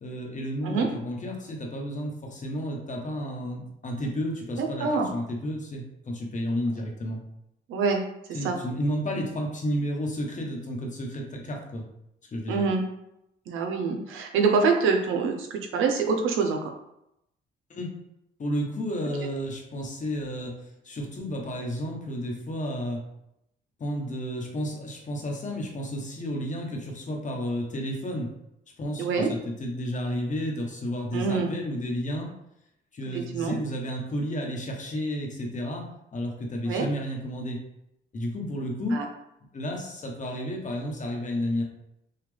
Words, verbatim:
Heu et le nombre Mmh de mh. cartes bancaires, tu sais, tu as pas besoin de forcément tu as pas un un TPE, tu passes pas la carte D'accord. sur un TPE, tu sais? Quand tu payes en ligne directement. Ouais, c'est Tu sais, ça. tu ils demandent pas les trois petits numéros secrets de ton code secret de ta carte, quoi. Ce que je veux dire. Mmh mh. Ah oui et donc en fait, heu, ton, heu, ce que tu parlais, c'est autre chose encore? Mmh. Pour le coup, OK. heu, je pensais, heu, surtout, bah, par exemple, des fois, à prendre, heu, je pense je pense à ça, mais je pense aussi aux liens que tu reçois par, heu, téléphone. Je pense que Ouais. ça t'est peut-être déjà arrivé de recevoir des Mmh mh. appels ou des liens que qui disaient: Effectivement. «Vous avez un colis à aller chercher» et cetera, alors que tu avais Ouais. jamais rien commandé et du coup, pour le coup, Ah. là, ça peut arriver. Par exemple, c'est arrivé à une amie